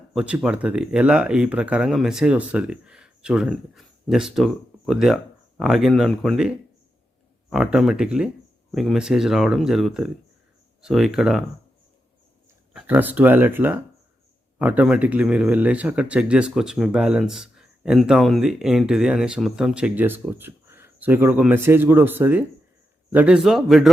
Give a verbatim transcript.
వచ్చి పడుతుంది. ఎలా ఈ ప్రకారంగా మెసేజ్ వస్తుంది చూడండి. జస్ట్ కొద్దిగా ఆగింది అనుకోండి, ఆటోమేటిక్లీ మీకు మెసేజ్ రావడం జరుగుతుంది. సో ఇక్కడ ట్రస్ట్ వ్యాలెట్లో ఆటోమేటిక్లీ మీరు వెళ్ళేసి అక్కడ చెక్ చేసుకోవచ్చు మీ బ్యాలెన్స్ ఎంత ఉంది ఏంటిది అనేసి మొత్తం చెక్ చేసుకోవచ్చు. సో ఇక్కడ ఒక మెసేజ్ కూడా వస్తుంది, దట్ ఈస్ ద విత్డ్రా